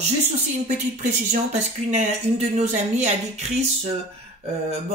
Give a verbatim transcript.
Juste aussi une petite précision, parce qu'une une de nos amies a dit Chris, euh, euh,